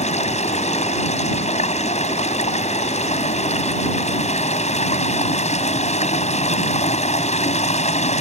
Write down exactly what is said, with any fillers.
(no speech)